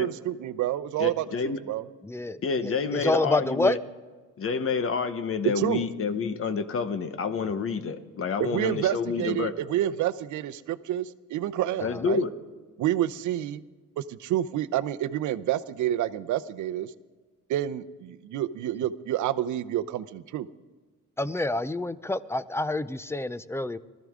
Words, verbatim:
the scrutiny, bro. It's all Jay, about the Jay, truth, bro. Yeah, yeah. Jay it's made all about the what? Jay made an argument that we that we under covenant. I want to read that. Like I if want him to show me the verse. If we investigated scriptures, even Quran, let's do right, it. We would see what's the truth. We, I mean, if we were investigated like investigators, then you, you, you, you I believe you'll come to the truth. Amir, are you in? I, I heard you saying this earlier.